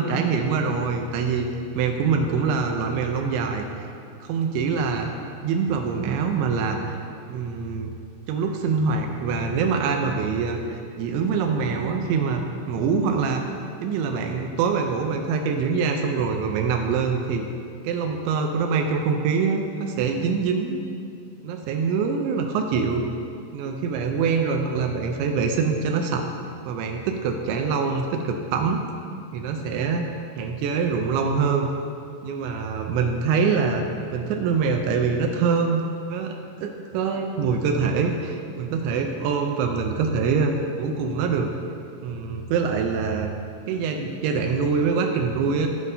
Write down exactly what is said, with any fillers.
trải nghiệm qua rồi. Tại vì mèo của mình cũng là loại mèo lông dài, không chỉ là dính vào quần áo mà là um, trong lúc sinh hoạt. Và nếu mà ai mà bị uh, dị ứng với lông mèo á, khi mà ngủ hoặc là giống như là bạn tối bạn ngủ bạn thoa kem dưỡng da xong rồi mà bạn nằm lên thì cái lông tơ của nó bay trong không khí á, nó sẽ dính dính, nó sẽ ngứa rất là khó chịu. Rồi khi bạn quen rồi hoặc là bạn phải vệ sinh cho nó sạch và bạn tích cực chải lông, tích cực tắm thì nó sẽ hạn chế rụng lông hơn. Nhưng mà mình thấy là mình thích nuôi mèo tại vì nó thơm, nó ít có mùi cơ thể, mình có thể ôm và mình có thể ngủ cùng nó được. Với lại là cái giai, giai đoạn nuôi với quá trình nuôi á,